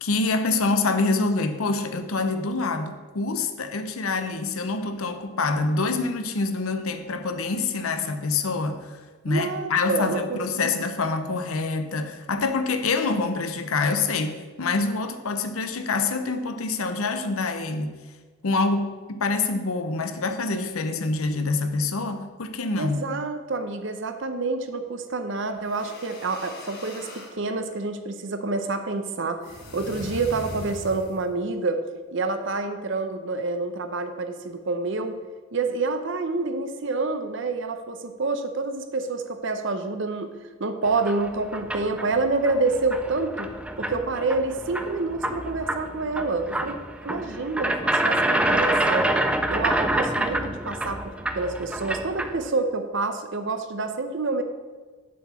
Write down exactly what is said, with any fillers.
que a pessoa não sabe resolver. Poxa, eu tô ali do lado. Custa eu tirar ali, se eu não tô tão ocupada, dois minutinhos do meu tempo para poder ensinar essa pessoa, né? A ela fazer o processo da forma correta. Até porque eu não vou me prejudicar, eu sei, mas o outro pode se prejudicar. Se eu tenho o potencial de ajudar ele com algo que parece bobo, mas que vai fazer diferença no dia a dia dessa pessoa, por que não? Exato, amiga, exatamente, não custa nada. Eu acho que é- é- são coisas pequenas que a gente precisa começar a pensar. Outro dia eu estava conversando com uma amiga e ela está entrando no- é, num trabalho parecido com o meu e, as- e ela está ainda iniciando, né? E ela falou assim: Poxa, todas as pessoas que eu peço ajuda não, não podem, não estou com tempo. Aí ela me agradeceu tanto porque eu parei ali cinco minutos para conversar com ela. Eu falei: Imagina, eu faço essa conversa. Eu, eu gosto muito de passar por- pelas pessoas. Toda pessoa que eu passo, eu gosto de dar sempre o meu